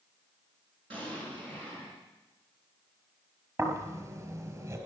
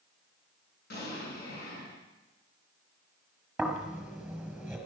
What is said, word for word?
(no speech)